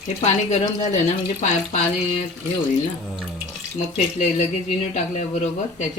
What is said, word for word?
हे पाणी गरम झालं ना म्हणजे पा पाणी हे होईल ना मग फेटले लगेच इनो टाकल्याबरोबर त्याच्या